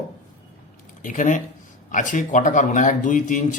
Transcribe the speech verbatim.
এখানে আছে কটা কার্বন, এক দুই তিন